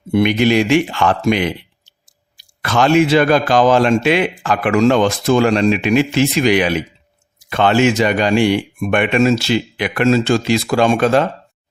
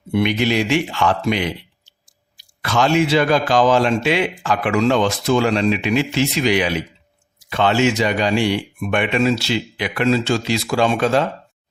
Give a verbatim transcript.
మిగిలేది ఆత్మే. ఖాళీ జాగా కావాలంటే అక్కడున్న వస్తువులనన్నిటినీ తీసివేయాలి. ఖాళీ జాగాని బయట నుంచి ఎక్కడి నుంచో తీసుకురాము కదా.